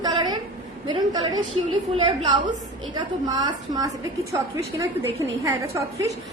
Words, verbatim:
কালারের মেরুন কালারের শিউলি ফুলের ব্লাউজ, এটা তো মাস্ট মাস্ট। এটা কি ছত্রিশ কিনা একটু দেখে নিই। হ্যাঁ এটা ছত্রিশ।